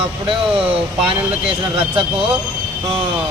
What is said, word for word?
అప్పుడు పానెంలో చేసిన రచ్చకు